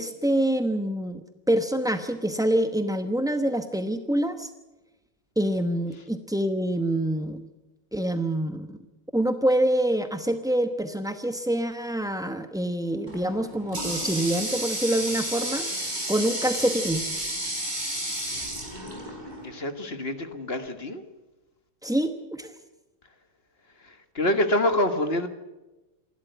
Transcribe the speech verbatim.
este mm, personaje que sale en algunas de las películas em, y que mm, em, uno puede hacer que el personaje sea, eh, digamos, como tu sirviente, por decirlo de alguna forma, con un calcetín. ¿Que sea tu sirviente con calcetín? Sí. Creo que estamos confundiendo